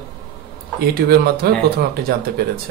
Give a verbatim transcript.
ইউটিউবের মাধ্যমে প্রথম আপনি জানতে পেরেছেন।